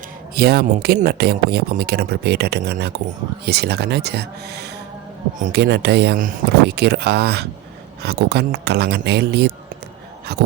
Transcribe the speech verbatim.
Ya mungkin ada yang punya pemikiran berbeda dengan aku, ya silakan aja. Mungkin ada yang berpikir, ah aku kan kalangan elit, aku